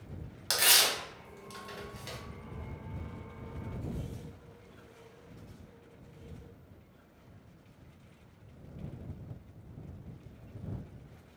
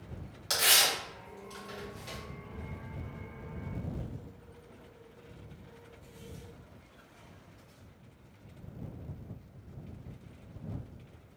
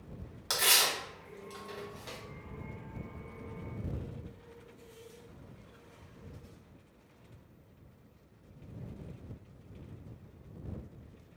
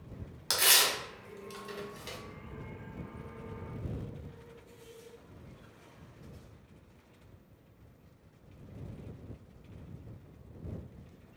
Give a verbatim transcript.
(no speech)